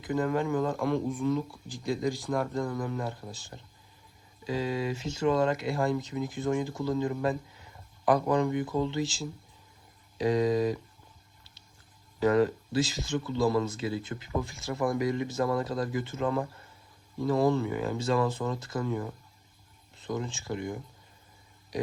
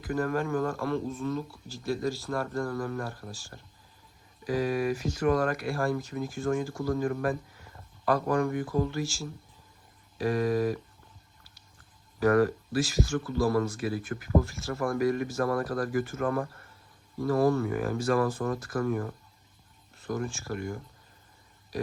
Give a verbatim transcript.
önem vermiyorlar ama uzunluk cikletler için harbiden önemli arkadaşlar. Ee, filtre olarak Eheim iki bin iki yüz on yedi kullanıyorum ben. Akvaryum büyük olduğu için ee, yani dış filtre kullanmanız gerekiyor. Pipo filtre falan belirli bir zamana kadar götürür ama yine olmuyor. Yani bir zaman sonra tıkanıyor. Sorun çıkarıyor.